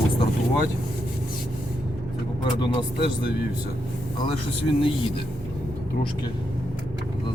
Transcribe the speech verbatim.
стартувати. Це попереду нас теж завівся, але щось він не їде. Трошки